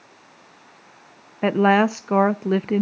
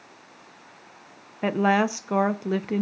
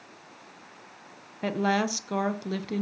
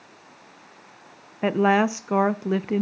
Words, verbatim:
At last Garth lifted